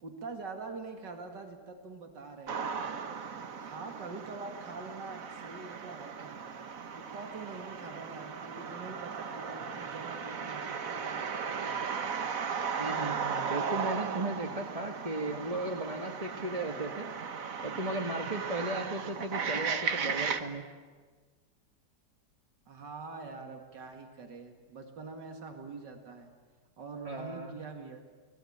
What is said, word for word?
उतना ज़्यादा भी नहीं खाता था जितना तुम बता रहे हो। हाँ कभी कभार खा लेना सही होता है, उतना तो नहीं खाता था, तुम्हें पता। देखो मैंने तुम्हें देखा था कि हम लोग अगर बनाना सीख चुके होते थे और तुम अगर मार्केट पहले आते थे तो चले जाते थे बर्गर खाने। हाँ यार अब क्या ही करे, बचपना में ऐसा हो ही जाता है और हमने किया भी है।